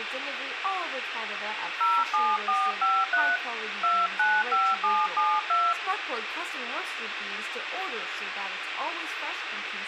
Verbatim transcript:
delivery all over Canada of freshly roasted, high-quality beans right to your door. Spark Plug custom roasted beans to order so that it's always fresh and consistent.